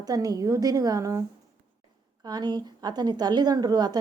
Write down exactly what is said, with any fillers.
అతన్ని యూదునిగాను, కానీ అతని తల్లిదండ్రులు అతని